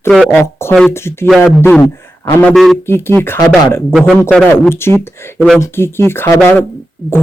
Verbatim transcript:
অক্ষয় তৃতীয়ার দিন আমাদের কি কি খাবার গ্রহণ করা উচিত এবং কি কি খাবার